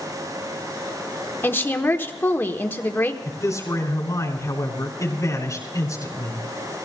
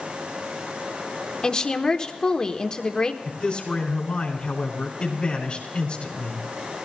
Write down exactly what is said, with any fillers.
And she emerged fully into the great... If this were in her mind, however, it vanished instantly.